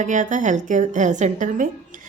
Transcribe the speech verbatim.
गया था health care centre में।